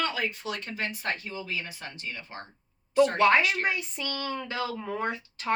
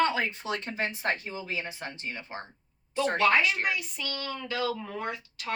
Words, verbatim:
not, like, fully convinced that he will be in a Suns uniform. But why am I seeing, though, more talk